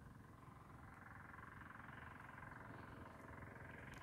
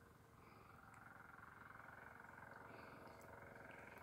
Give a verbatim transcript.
(no speech)